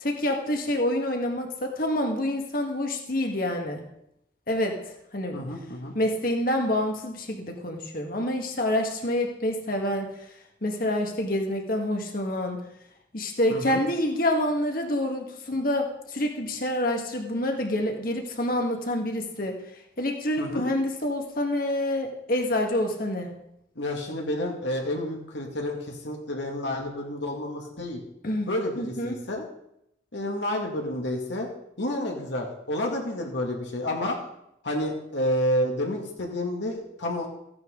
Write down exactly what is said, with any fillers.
Tek yaptığı şey oyun oynamaksa tamam, bu insan hoş değil yani. Evet, Hı hani hı hı. Hı. mesleğinden bağımsız bir şekilde konuşuyorum. Ama işte araştırmayı etmeyi seven, mesela işte gezmekten hoşlanan, Hı işte hı. kendi ilgi alanları doğrultusunda sürekli bir şeyler araştırıp bunları da gele- gelip sana anlatan birisi. Hı Elektronik hı. mühendisi olsa ne, eczacı olsa ne? Ya şimdi benim e, en büyük kriterim kesinlikle benimle aynı bölümde olmaması değil. Böyle Hı birisi hı. ise, benimle aynı bölümdeyse yine ne güzel. Olabilir böyle bir şey ama hani e, demek istediğimde tam